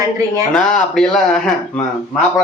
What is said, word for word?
நன்றிங்க. ஆனா அப்படி எல்லாம் மாப்பிள்ளை